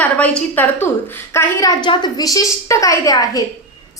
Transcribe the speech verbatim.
कारवाईची तरतूद काही राज्यात विशिष्ट कायदे आहेत.